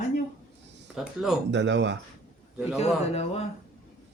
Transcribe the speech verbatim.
Ano? Tatlo. Dalawa. Dalawa. Ikaw, dalawa.